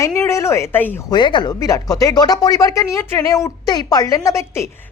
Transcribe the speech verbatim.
New railway, তাই হয়ে গেল বিরাট ক্ষতি। গোটা পরিবারকে নিয়ে ট্রেনে উঠতেই পারলেন না ব্যক্তি।